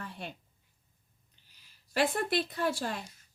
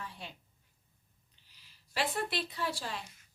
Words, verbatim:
है। वैसे देखा जाए